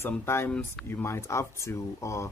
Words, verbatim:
sometimes you might have to uh,